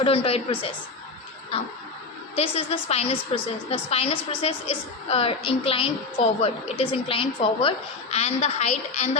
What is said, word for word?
odontoid process. Now this is the spinous process. The spinous process is uh, inclined forward. It is inclined forward, and the height and the